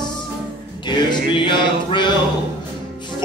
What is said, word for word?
gives me a thrill.